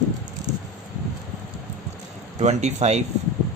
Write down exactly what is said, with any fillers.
twenty-five